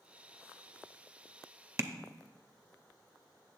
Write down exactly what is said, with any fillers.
(no speech)